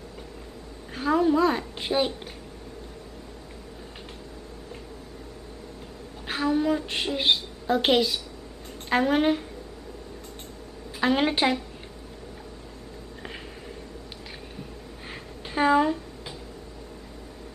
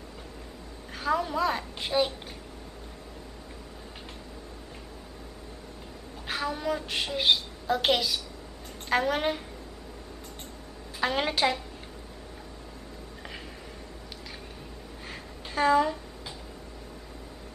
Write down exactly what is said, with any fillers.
How much? Like, how much is, okay, so I'm gonna, I'm gonna type, how